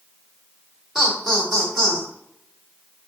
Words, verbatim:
(no speech)